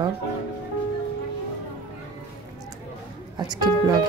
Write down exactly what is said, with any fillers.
আজকের ব্লগে